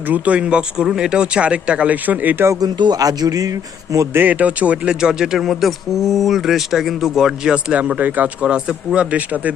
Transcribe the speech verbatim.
দ্রুত ইনবক্স করুন। এটা হচ্ছে আরেকটা কালেকশন, এটাও কিন্তু আজুরির মধ্যে, এটা হচ্ছে ওয়েটলেস জর্জেটের মধ্যে, ফুল ড্রেসটা কিন্তু গর্জিয়াসলি এমব্রয়ডারি কাজ করা আছে পুরো ড্রেসটাতে।